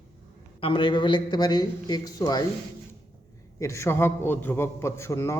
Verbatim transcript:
আমরা এইভাবে লিখতে পারি এক্স ওয়াই এর সহগ ও ধ্রুবক পদ শূন্য,